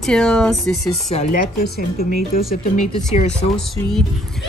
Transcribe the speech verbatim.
This is uh, lettuce and tomatoes. The tomatoes here are so sweet.